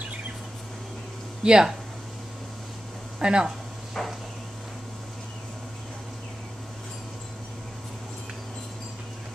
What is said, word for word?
Yeah. I know.